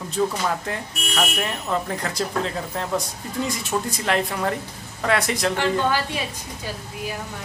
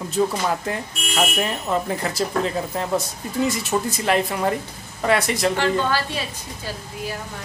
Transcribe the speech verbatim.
जो कमाते हैं, खाते हैं और अपने खर्चे पूरे करते हैं। बस इतनी सी छोटी सी लाइफ है हमारी और ऐसे ही चल रही है, बहुत ही अच्छी चल रही है हमारी।